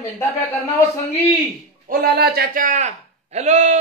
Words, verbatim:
मिनटा पे करना हो संगी ओ लाला चाचा हेलो।